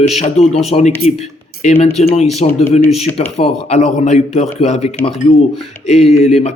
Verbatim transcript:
Shadow dans son équipe. Et maintenant, ils sont devenus super forts. Alors, on a eu peur qu'avec Mario et les